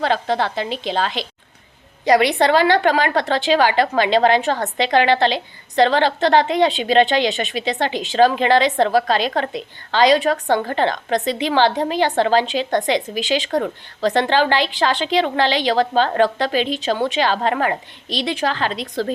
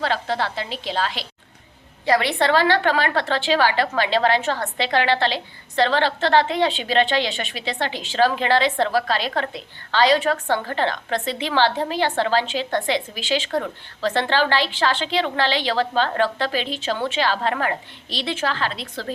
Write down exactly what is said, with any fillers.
व रक्तदात्यांनी केला आहे। यावेळी सर्वांना प्रमाणपत्राचे वाटप मान्यवरांच्या हस्ते करण्यात आले। सर्व रक्तदाते या शिबिराच्या यशस्वीतेसाठी श्रम घेणारे सर्व कार्यकर्ते, आयोजक, संघटना, प्रसिद्धी माध्यमे या सर्वांचे तसेच विशेष करून वसंतराव नाईक शासकीय रुग्णालय यवतमाळ रक्तपेढी चमूचे आभार मानत ईदच्या हार्दिक शुभेच्छा